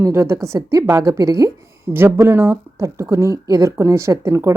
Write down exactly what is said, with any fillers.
నిరోధక శక్తి బాగా పెరిగి జబ్బులను తట్టుకుని ఎదుర్కొనే శక్తిని కూడా